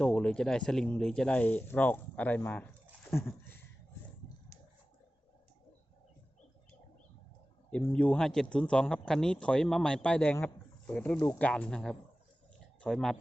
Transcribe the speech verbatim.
โซ่หรือจะได้สลิงหรือจะได้รอกอะไรมา เอ็ม ยู ห้าเจ็ดศูนย์สอง ครับคันนี้ถอยมาใหม่ป้ายแดงครับเปิดฤดูกาลนะครับถอยมา